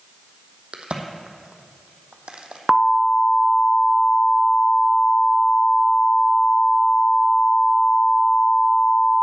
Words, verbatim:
(no speech)